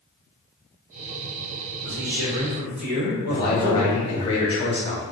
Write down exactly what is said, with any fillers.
Was he shivering from fear or life finding a greater choice now?